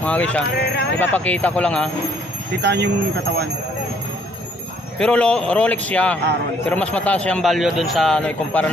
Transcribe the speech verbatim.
Mga guys ha, ipapakita ko lang ha. Kita yung katawan. Pero Rolex siya. Ah, Rolex. Pero mas mataas yung value dun sa ano, ikumpara